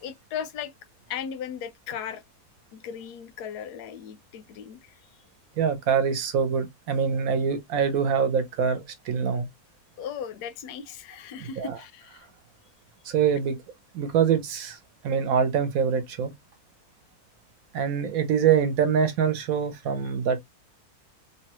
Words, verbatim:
It was like, and even that car, green color, light green. Yeah, car is so good. I mean, I u- I do have that car still now. Oh, that's nice. Yeah. So yeah, bec- because it's I mean all time favorite show, and it is a international show from that